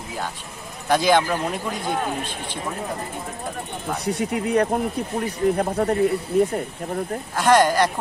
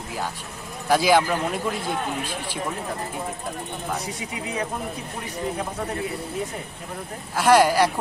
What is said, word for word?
আছে। কাজে আমরা মনে করি যে পুলিশ ইচ্ছে করলে তাদেরকে গ্রেফতার করতে পারে। সিসিটিভি এখন কি পুলিশ হেফাজতে নিয়েছে? হেফাজতে হ্যাঁ, এখন